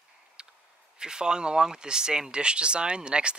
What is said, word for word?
If you're following along with this same dish design, the next